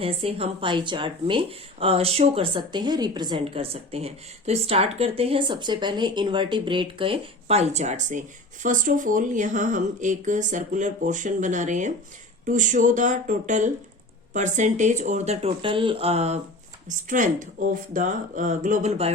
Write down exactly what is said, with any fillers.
ऐसे हम pie chart में शो कर सकते हैं, रिप्रेजेंट कर सकते हैं। तो स्टार्ट करते हैं सबसे पहले इन्वर्टिब्रेट के पाई चार्ट से। फर्स्ट ऑफ ऑल यहाँ हम एक सर्कुलर पोर्शन बना रहे हैं to show the total percentage और the total strength of the global bio